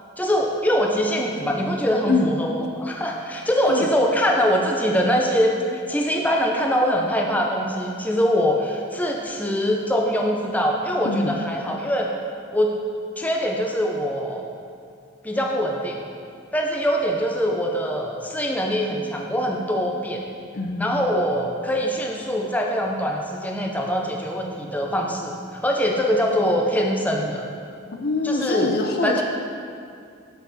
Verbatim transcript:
就是因为我即兴吧，你不觉得很符合我吗？就是我其实我看了我自己的那些，其实一般人看到会很害怕的东西，其实我是持中庸之道，因为我觉得还好，因为我缺点就是我比较不稳定，但是优点就是我的适应能力很强，我很多变，然后我可以迅速在非常短的时间内找到解决问题的方式，而且这个叫做天生的，就是反正。